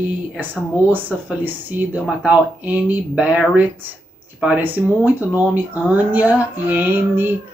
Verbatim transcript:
E essa moça falecida é uma tal Annie Barrett, que parece muito o nome Anya e Annie